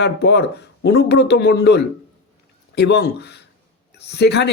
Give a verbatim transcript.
তারপর অনুব্রত মণ্ডল এবং সেখানে